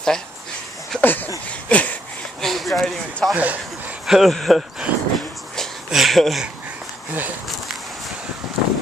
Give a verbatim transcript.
Eh? I didn't even talk.